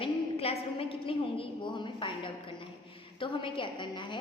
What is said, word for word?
Classroom में कितनी होंगी वो हमें फाइंड आउट करना है। तो हमें क्या करना है,